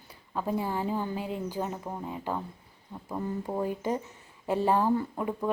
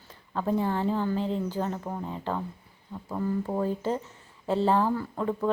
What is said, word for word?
അപ്പം ഞാനും അമ്മയും രഞ്ജുവാണ് പോണേ കേട്ടോ. അപ്പം പോയിട്ട് എല്ലാം ഉടുപ്പുകൾ